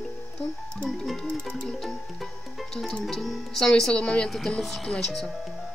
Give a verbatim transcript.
Самый веселый момент этой музыки начался.